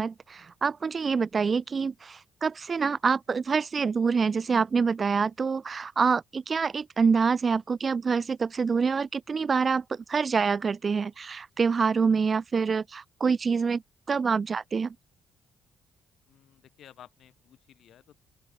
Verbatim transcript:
मत। आप मुझे ये बताइए कि कब से ना आप घर से दूर हैं? जैसे आपने बताया तो अ, क्या एक अंदाज़ है आपको कि आप घर से कब से दूर हैं और कितनी बार आप घर जाया करते हैं? त्योहारों में या फिर कोई चीज़ में कब आप जाते हैं? उम, देखिए अब आपने पूछ ही लिया है तो